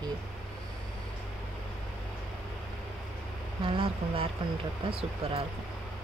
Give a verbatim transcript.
நல்லாயிருக்கும், வேர் பண்ணுறப்ப சூப்பராக இருக்கும்.